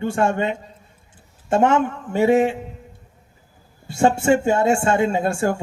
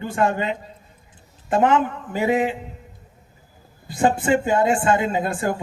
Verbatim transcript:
साहब है, तमाम मेरे सबसे प्यारे सारे नगर सेवक